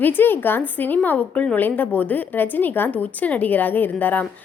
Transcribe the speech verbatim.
விஜயகாந்த் சினிமாவுக்குள் நுழைந்த போது ரஜினிகாந்த் உச்ச நடிகராக இருந்தாராம்.